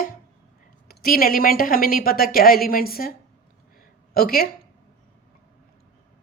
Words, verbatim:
तीन एलिमेंट है, हमें नहीं पता क्या एलिमेंट्स हैं। ओके